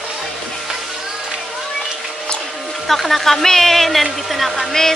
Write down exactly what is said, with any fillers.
Talk na kami, nandito na kami